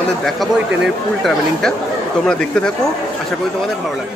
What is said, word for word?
তোমাদের দেখাবো এই ট্রেনের ফুল ট্রাভেলিংটা, তোমরা দেখতে থাকো, আশা করি তোমাদের ভালো লাগবে।